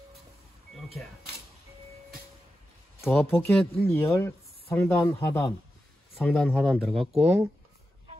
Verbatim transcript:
이렇게 도어 포켓 일, 이 열 상단 하단 상단 하단 들어갔고